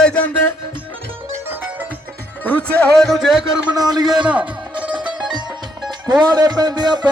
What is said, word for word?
ਜਾਂਦੇ ਰੁੱਸੇ ਹੋਏ ਨੂੰ ਜੇਕਰ ਮਨਾ ਲਈਏ ਨਾ ਪੁਆੜੇ ਪੈਂਦੇ ਆ।